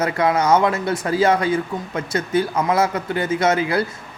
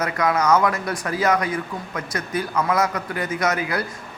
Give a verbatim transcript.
அதற்கான ஆவணங்கள் சரியாக இருக்கும் பட்சத்தில் அமலாக்கத்துறை அதிகாரிகள்